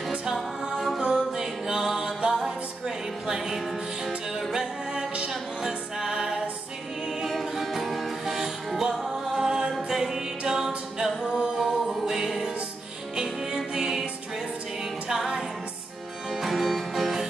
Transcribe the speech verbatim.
tumbling on life's gray plane, directionless I seem. What they don't know is, in these drifting times,